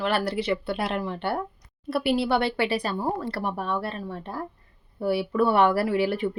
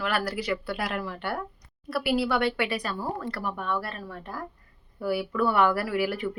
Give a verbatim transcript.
వాళ్ళందరికీ చెప్తున్నారనమాట. ఇంకా పిన్ని బాబాయ్కి పెట్టేశాము. ఇంకా మా బావగారు అనమాట. ఎప్పుడు మా బావగారిని వీడియోలో చూపి